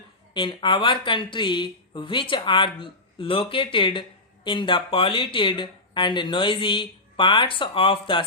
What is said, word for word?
in our country which are located in the polluted and noisy parts of the